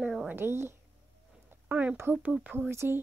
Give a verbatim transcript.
Melody. I'm Popo Posey.